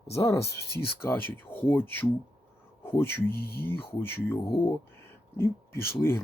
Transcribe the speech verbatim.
Зараз всі скачуть «хочу», «хочу її», «хочу його» і пішли